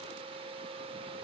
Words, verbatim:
(no speech)